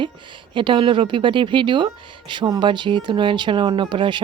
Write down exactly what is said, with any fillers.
এটা হলো রবিবারের ভিডিও। সোমবার যেহেতু নয়ন সোনার অন্নপ্রাশন